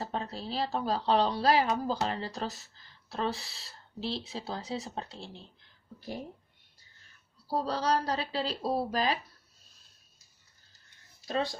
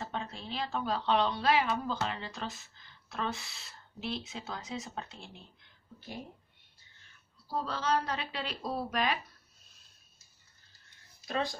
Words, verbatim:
seperti ini atau enggak. Kalau enggak ya kamu bakalan ada terus terus di situasi seperti ini. Oke, okay? Aku bakalan tarik dari U back, terus